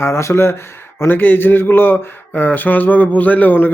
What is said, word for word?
আর আসলে অনেকে এই জিনিসগুলো সহজভাবে বোঝাইলেও অনেকে